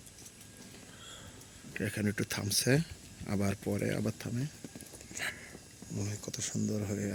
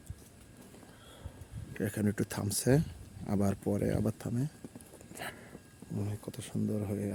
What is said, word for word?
এখানে একটু থামছে, আবার পরে আবার থামে। কত সুন্দর হয়ে